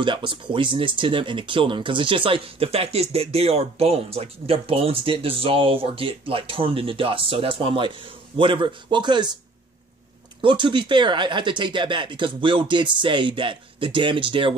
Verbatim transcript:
that was poisonous to them and it killed them. Because it's just like, the fact is that they are bones. Like, their bones didn't dissolve or get, like, turned into dust. So that's why I'm like, whatever. Well, because, well, to be fair, I have to take that back because Will did say that the damage there was